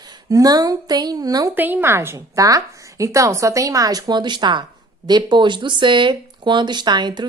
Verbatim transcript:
Não tem, não tem imagem, tá? Então, só tem imagem quando está depois do C, quando está entre